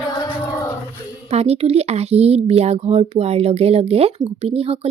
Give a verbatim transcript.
পানী তুলি আহি বিয়া ঘৰ পোৱাৰ লগে লগে গোপিনীসকলে